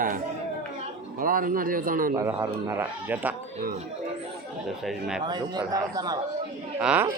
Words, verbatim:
పదహారున్నర చెబుతాను. పదహారున్నర జత. సైజ్ మేకలు పదహారు.